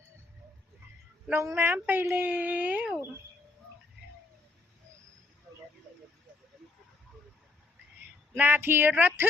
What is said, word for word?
ลงน้ำไปแล้วนาทีระทึก